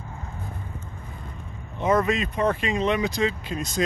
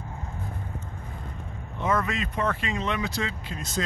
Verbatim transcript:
R V parking limited. Can you see